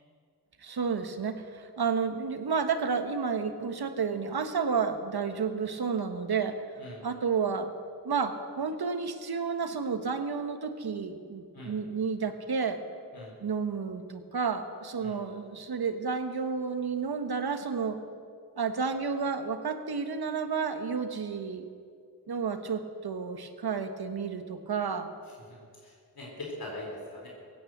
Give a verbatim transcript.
そうですね。あの、で、まあ、だから今おっしゃったように、朝は大丈夫そうなので、あとは、まあ、本当に必要なその残業の時ににだけ飲むとか、その、それで残業に飲んだら、その、あ、残業が分かっているならば、よじのはちょっと控えてみるとか。ね、できたらいいですよね。